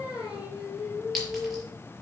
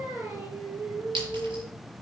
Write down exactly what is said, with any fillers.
(no speech)